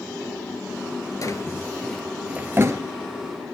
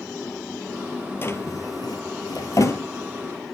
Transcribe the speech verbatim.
(no speech)